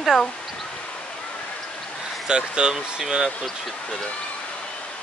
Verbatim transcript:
Jdou. Tak to musíme natočit teda.